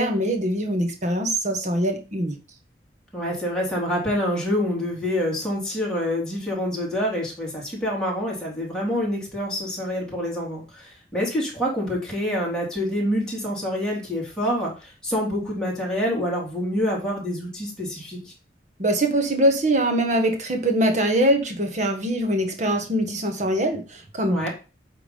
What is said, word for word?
permet de vivre une expérience sensorielle unique. Ouais, c'est vrai, ça me rappelle un jeu où on devait, heu, sentir, heu, différentes odeurs et je trouvais ça super marrant et ça faisait vraiment une expérience sensorielle pour les enfants. Mais est-ce que tu crois qu'on peut créer un atelier multisensoriel qui est fort, sans beaucoup de matériel ou alors vaut mieux avoir des outils spécifiques? Bah, c'est possible aussi, hein, même avec très peu de matériel, tu peux faire vivre une expérience multisensorielle, comme Ouais.